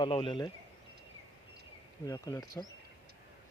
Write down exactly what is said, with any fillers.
लावलेला आहे या कलरचा.